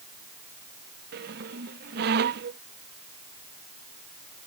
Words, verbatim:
(no speech)